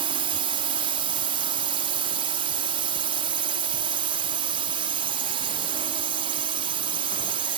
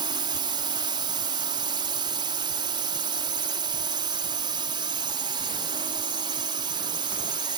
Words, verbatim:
(no speech)